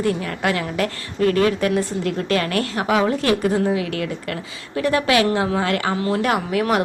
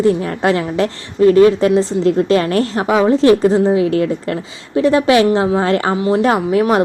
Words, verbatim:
തിന്നെ കേട്ടോ. ഞങ്ങളുടെ വീഡിയോ എടുത്തിരുന്ന സുന്ദരിക്കുട്ടിയാണ്. അപ്പോൾ അവൾ കേക്ക് തിന്ന് വീഡിയോ എടുക്കുകയാണ്. പിന്നെ ഇതാ പെങ്ങന്മാർ, അമ്മൂൻ്റെ അമ്മയും